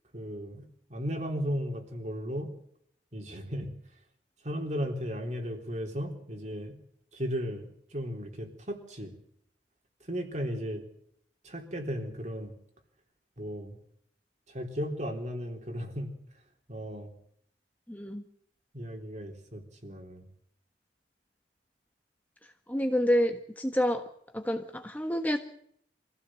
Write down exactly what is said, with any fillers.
그 안내 방송 같은 걸로 이제 사람들한테 양해를 구해서 이제 길을 좀 이렇게 텄지. 트니까 이제 찾게 된 그런 뭐 잘 기억도 안 나는 그런 어 음. 이야기가 있었지 나는. 아니 근데 진짜 약간 하- 한국에